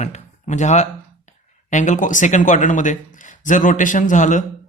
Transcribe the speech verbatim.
म्हणजे हा angle second क्वाड्रंटमध्ये जर रोटेशन झालं